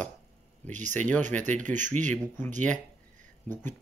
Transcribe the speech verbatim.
Mais je dis, Seigneur, je viens tel que je suis, j'ai beaucoup de liens, beaucoup de